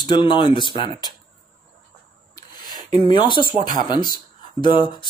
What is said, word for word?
still now in this planet. In meiosis, what happens? The